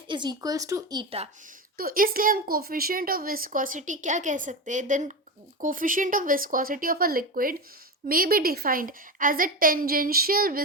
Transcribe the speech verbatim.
Is equals to ईटा। तो इसलिए हम कोफिशिएंट ऑफ विस्कोसिटी क्या कह सकते हैं, then coefficient of viscosity of a liquid may be defined as a tangential